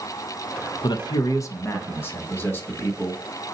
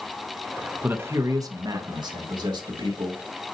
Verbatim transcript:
But a furious madness had possessed the people.